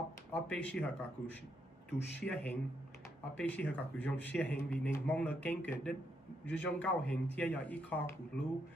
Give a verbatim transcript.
我必須係個故事，讀寫興，我必須係個用寫興裡面望了經過的，這種高興，天有一顆葫蘆。